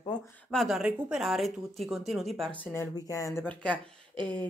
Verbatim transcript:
vado a recuperare tutti i contenuti persi nel weekend, perché eh,